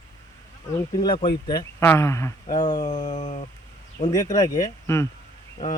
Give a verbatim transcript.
ಒಂದು ತಿಂಗಳ ಕೊಯ್ಯುತ್ತೆ. ಹಾಂ ಹಾಂ ಹಾಂ ಒಂದು ಎಕರೆಗೆ